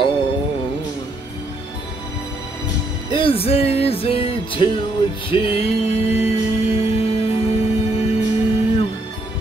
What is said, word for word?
is easy to achieve.